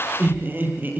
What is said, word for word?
(no speech)